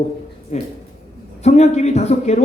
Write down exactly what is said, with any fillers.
성냥개비 다섯 개로